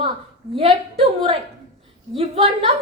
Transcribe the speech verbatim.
எட்டு முறை இவ்வண்ணம்